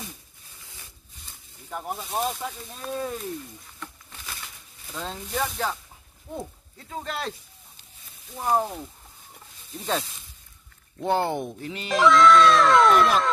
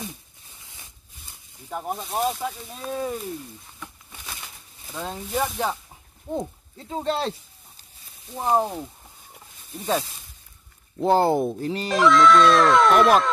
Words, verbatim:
Kita kosak-kosak ini. Ada yang lihat gak? Uh, itu guys. Wow. Ini guys. Wow, ini mobil robot.